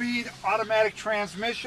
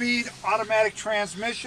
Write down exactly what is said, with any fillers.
Speed automatic transmission.